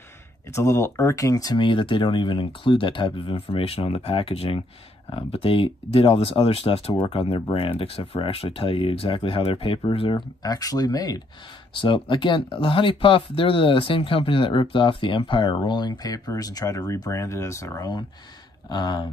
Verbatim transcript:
It's a little irking to me that they don't even include that type of information on the packaging, uh, but they did all this other stuff to work on their brand, except for actually tell you exactly how their papers are actually made. So again, the Honey Puff, they're the same company that ripped off the Empire rolling papers and tried to rebrand it as their own. Um,